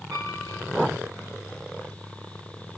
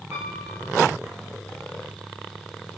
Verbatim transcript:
(no speech)